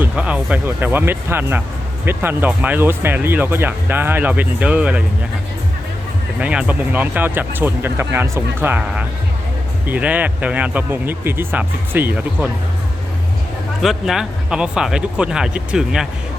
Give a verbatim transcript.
อื่นเขาเอาไปเถอะแต่ว่าเม็ดพันธุ์อะเม็ดพันธุ์ดอกไม้โรสแมรี่เราก็อยากได้ลาเวนเดอร์อะไรอย่างเงี้ยฮะเห็นไหมงานประมงน้อมเกล้าจัดชนกันกับงานสงขลาปีแรกแต่งานประมงนี่ปีที่สามสิบสี่แล้วทุกคนเลิศนะเอามาฝากให้ทุกคนหายคิดถึงไง